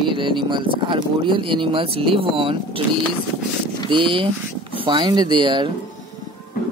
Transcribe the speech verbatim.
animals. Arboreal animals live on trees. They find their